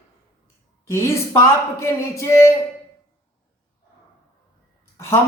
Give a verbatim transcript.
कि इस पाप के नीचे हम